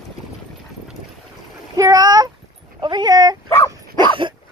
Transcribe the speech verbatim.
Kira, over here.